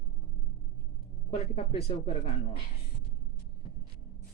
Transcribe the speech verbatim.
කොළ ටික ප්‍රිසර්ව් කරගන්න ඕනේ.